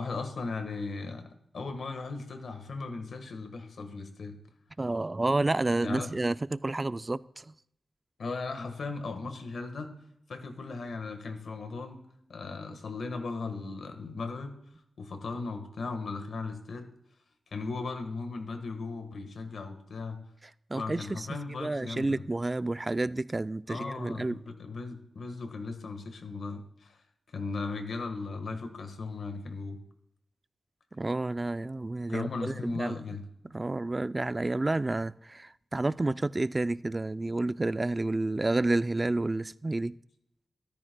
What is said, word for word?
واحد اصلا يعني اول ما يروح الاستاد حرفيا ما بينساش اللي بيحصل في الاستاد. اه اه لا ده الناس يعني فاكر كل حاجة بالظبط. هو يعني حرفيا أو ماتش الهلال ده فاكر كل حاجة يعني كان في رمضان آه صلينا بره المغرب وفطرنا وبتاع وكنا داخلين على الاستاد. كان جوه بقى الجمهور من بدري جوه بيشجع وبتاع. ما كانش فكان لسه حرفيا في فايبس بقى شلة جامدة. مهاب والحاجات دي، كان تشجيع من اه القلب. ب- بيز- بيزو كان لسه مسكش المدرب. كان رجالة الله يفك أسرهم يعني كان جوه. اه لا يا عم، يعني كانوا هما ربنا ماسكين يرجع المدرج لك. يعني. اه ربنا يرجع الأيام. لا أنا، أنت حضرت ماتشات إيه تاني كده يعني؟ قول لي، كان الأهلي وال... غير الهلال والإسماعيلي.